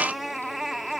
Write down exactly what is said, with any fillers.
(no speech)